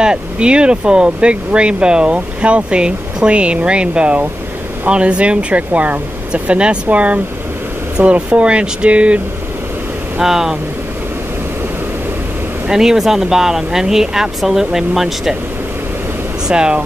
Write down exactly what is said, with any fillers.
That beautiful big rainbow, healthy, clean rainbow on a Zoom trick worm. It's a finesse worm. It's a little four inch dude. Um, and he was on the bottom and he absolutely munched it. So